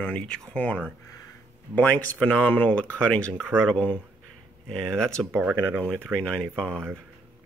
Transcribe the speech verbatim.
on each corner. Blank's phenomenal, the cutting's incredible, and that's a bargain at only three ninety-five.